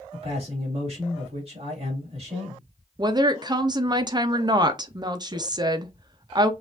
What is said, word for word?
a passing emotion of which I am ashamed. Whether it comes in my time or not, Malchus said, I